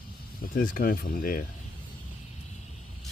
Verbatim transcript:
Nothing's coming from there.